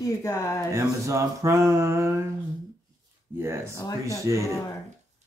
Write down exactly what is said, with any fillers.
you guys. Amazon Prime. Yes, I like appreciate it.